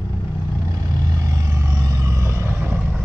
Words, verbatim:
(no speech)